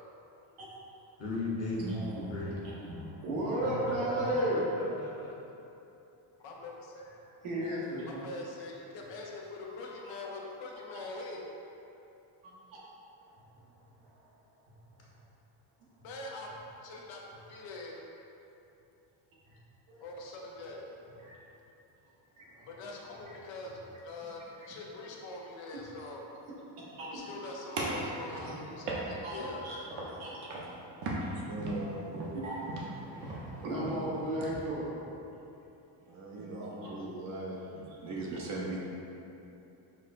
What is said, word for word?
thirty-eight hungry. What up, Daddy? My man said, he answered. My man said, you kept asking for the boogeyman when the boogeyman hit. Man, I should not be there on a Sunday. But that's cool because uh, Chip Reese won't be there, so I'm still got something. Niggas been sending me